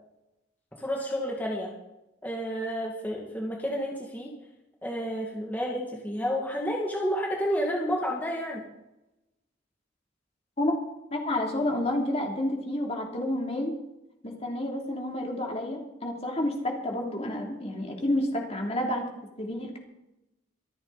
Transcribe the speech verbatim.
فرص شغل تانية آه، في في المكان اللي انت فيه، آه، في الولاية اللي انت فيها، وهنلاقي ان شاء الله حاجة تانية غير المطعم ده يعني. انا سمعت على شغل اونلاين كده قدمت فيه وبعت لهم ميل، مستنيه بس ان هم يردوا عليا. انا بصراحه مش ساكته برضو، انا يعني اكيد مش ساكته، عماله ابعت في السي في